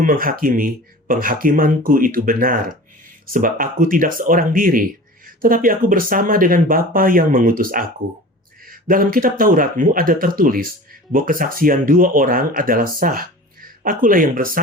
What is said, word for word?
menghakimi, penghakimanku itu benar, sebab aku tidak seorang diri, tetapi aku bersama dengan Bapa yang mengutus aku. Dalam kitab Tauratmu ada tertulis bahwa kesaksian dua orang adalah sah. Akulah yang bersaksi